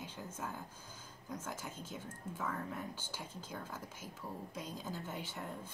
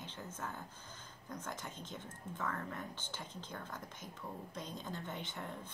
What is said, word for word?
Uh, things like taking care of the environment, taking care of other people, being innovative,